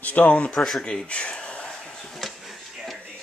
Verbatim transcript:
Installing the pressure gauge.